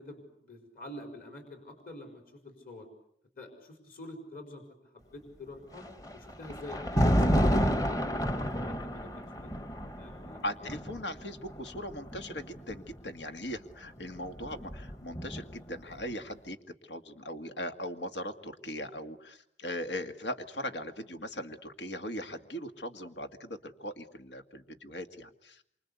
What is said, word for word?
أنت بت بتتعلّق بالأماكن أكتر لمّا تشوف الصور، فأنت شُفت صورة طرابزون فأنت حبيت تروحها وشُفتها إزاي بقى؟ على التليفون على الفيسبوك وصورة منتشرة جدًا، جدًا، يعني هي الموضوع م منتشر جدًا، ح أي حد يكتب طرابزون أو ي أ أو مزارات تركيا أو آآ آآ ف اتفرّج على فيديو مثلًا لتركيا، هي هتيجي له طرابزون بعد كده تلقائي في ال في الفيديوهات يعني.